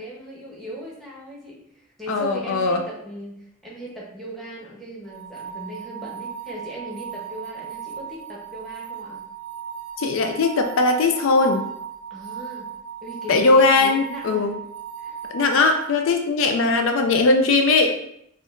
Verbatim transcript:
em hơi yếu yếu hay sao ấy chị. Ngày xưa thì Ờ, em hay ờ. tập em hay tập yoga nọ kia, nhưng mà dạo gần đây hơi bận ấy, hay là chị em mình đi tập yoga lại nha. Chị có thích tập yoga không ạ? Chị lại thích tập Pilates hơn. À, vì cái Tại đấy yoga, em thấy nặng ừ, á. nặng á, Pilates nhẹ mà, nó còn nhẹ hơn gym ấy.